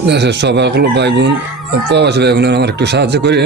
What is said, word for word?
সবার ভাই বোন প্রবাসী ভাই বোনেরা আমার একটু সাহায্য করে